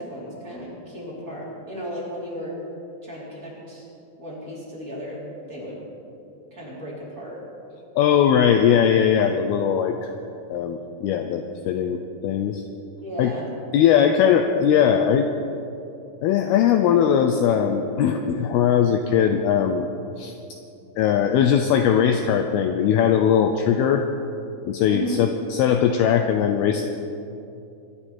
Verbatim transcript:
ones kind of came apart. You know, like when you were trying to connect one piece to the other, they would kind of break apart. Oh, right. Yeah, yeah, yeah. The little like, um, yeah, the fitting things. I, Yeah. yeah, I kind of, yeah, I, I, I had one of those um, when I was a kid. Um, uh, it was just like a race car thing, but you had a little trigger, and so you set set up the track and then race